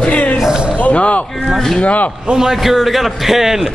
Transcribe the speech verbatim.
is. Oh no. My, no. Oh my god, I got a pen.